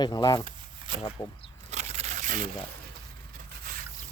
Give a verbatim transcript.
ข้างล่างนะครับผมอันนี้ก็